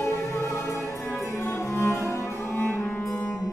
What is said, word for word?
(no speech)